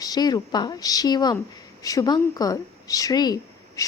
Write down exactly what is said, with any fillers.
Shrirupa, Shivam, Shubhankar, Shri,